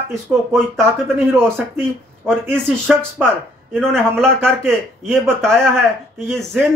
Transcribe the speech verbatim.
इसको कोई ताकत नहीं रोक सकती। और इस शख्स पर इन्होंने हमला करके ये बताया है कि ये जिन